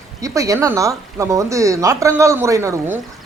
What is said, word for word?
இப்போ என்னென்னா நம்ம வந்து நாற்றங்கால் முறை நடுவும்